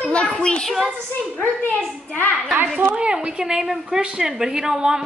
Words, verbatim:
LaQuisha has the same birthday as Dad. I told him we can name him Christian, but he don't want